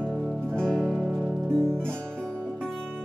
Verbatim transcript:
(no speech)